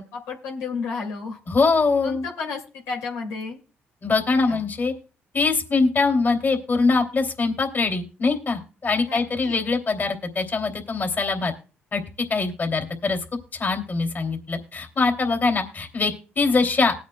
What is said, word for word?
पापड पण देऊन राहिलो. हो. लोणचं पण असते त्याच्यामध्ये. बघा ना, म्हणजे तीस मिनिटांमध्ये पूर्ण आपला स्वयंपाक रेडी, नाही का? आणि काहीतरी नक्कीच. वेगळे पदार्थ त्याच्यामध्ये तो मसाला भात, हटके काही पदार्थ. खरंच खूप छान तुम्ही सांगितलं. मग आता बघा ना, व्यक्ती जशा